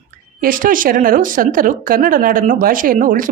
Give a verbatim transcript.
ಎಷ್ಟೋ ಶರಣರು ಸಂತರು ಕನ್ನಡ ನಾಡನ್ನು ಭಾಷೆಯನ್ನು ಉಳಿಸಿ